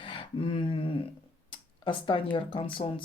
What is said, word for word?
Останній аркан Сонця